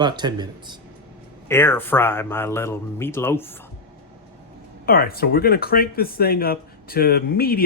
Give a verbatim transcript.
About ten minutes. Air fry my little meatloaf. All right, so we're gonna crank this thing up to medium.